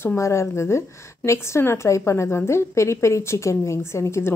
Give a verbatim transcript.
சுமாராக இருந்தது. நெக்ஸ்ட்டு நான் ட்ரை பண்ணது வந்து பெரி பெரி சிக்கன் விங்ஸ். எனக்கு இது